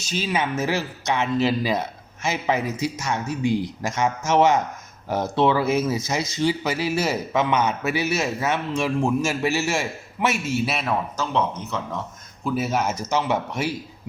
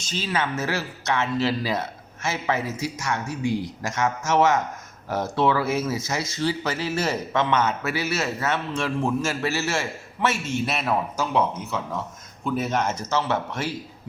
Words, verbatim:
ชี้นำในเรื่องการเงินเนี่ยให้ไปในทิศทางที่ดีนะครับถ้าว่าตัวเราเองเนี่ยใช้ชีวิตไปเรื่อยๆประมาทไปเรื่อยๆนะเงินหมุนเงินไปเรื่อยๆไม่ดีแน่นอนต้องบอกนี้ก่อนเนาะคุณเองอาจจะต้องแบบเฮ้ย